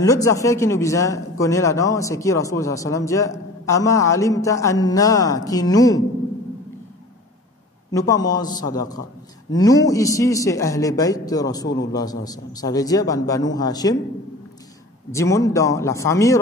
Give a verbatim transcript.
L'autre affaire qui nous besoin connaître là-dedans, c'est qui Rasul sallallahu alayhi wa sallam dit ama alimta anna, qui nous nous pas mange sadaqa. Nous ici c'est Ahl Bayt de Rasulullah sallallahu alayhi wa sallam. Ça veut dire ban Banu Hashim, dit dans la famille